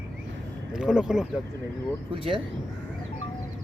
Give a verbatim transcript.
খোলো খোলো খুলছে।